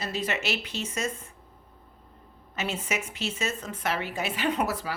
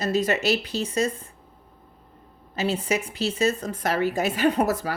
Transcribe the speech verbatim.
and these are eight pieces. I mean six pieces. I'm sorry, you guys. I don't know what's wrong.